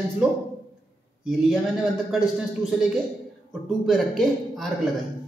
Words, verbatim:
Distance लो, ये लिया मैंने बंधक का डिस्टेंस टू से लेके और टू पे रख के आर्क लगाई।